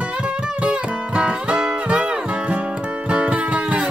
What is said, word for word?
(no speech)